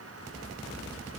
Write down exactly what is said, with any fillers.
(no speech)